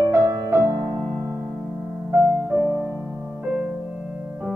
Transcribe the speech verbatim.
(no speech)